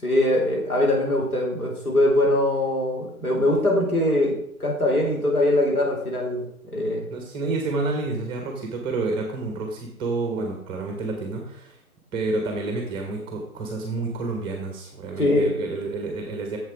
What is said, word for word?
Sí, eh, a mí también me gusta, es súper bueno. Me, me gusta porque canta bien y toca bien la guitarra al final. Eh, No sé si no, y ese man al inicio hacía rockcito, pero era como un rockcito, bueno, claramente latino, pero también le metía muy co- cosas muy colombianas, obviamente, sí, él, él- él- él es de